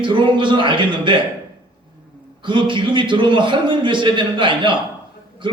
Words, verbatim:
들어오는 것은 알겠는데 그 기금이 들어오면 할부를 왜 써야 되는 거 아니냐?